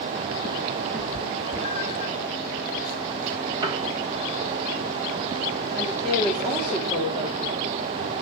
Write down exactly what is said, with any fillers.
And the tail is also colored.